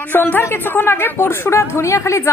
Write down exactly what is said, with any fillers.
সন্ধ্যার কিছুক্ষণ আগে পরশুরা ধনিয়াখালী